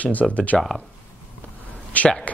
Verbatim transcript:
of the job. Check.